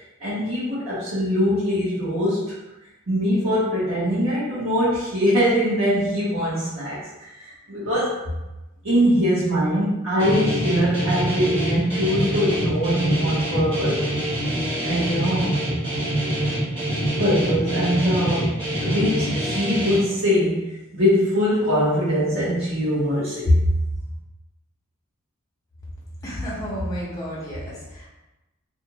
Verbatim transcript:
and he would absolutely roast me for pretending I do not hear him when he wants snacks. Because in his mind, I hear everything and choose to ignore him on purpose. And you know, purpose. And uh, which he would say with full confidence and zero mercy. Oh my god, yes.